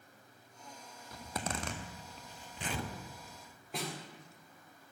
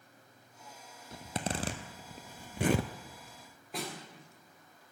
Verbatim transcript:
(no speech)